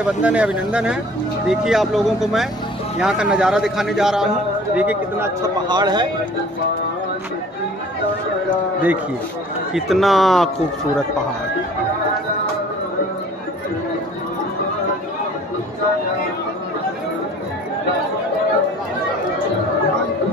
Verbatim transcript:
वंदन है, अभिनंदन है। देखिए आप लोगों को मैं यहाँ का नज़ारा दिखाने जा रहा हूँ। देखिए कितना अच्छा पहाड़ है, देखिए कितना खूबसूरत पहाड़।